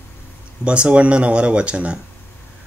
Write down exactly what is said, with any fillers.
ಬಸವಣ್ಣನವರ ವಚನ